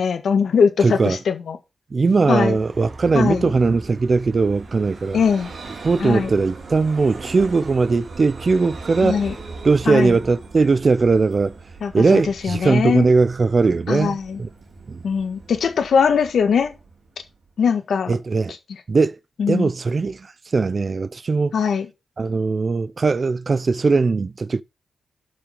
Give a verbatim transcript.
えーと思うとしたとというか、しても。今、はい。稚内目はい。と鼻の先だけど稚内から行ええ。こうと思っはい。たら一旦もう中国まで行って中国からはい。ロシアにはい。渡ってロシアからだからやっぱえらいそうですよ時間とお金ね。がかかるよね。はい。うん。で、ちょっと不安ですよね。なんか、えっとね、きで、でもうん。それに関してはね、私もはい。あのか、かつてソ連に行った時